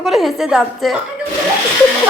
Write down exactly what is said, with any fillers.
করে হেসে যাচ্ছে।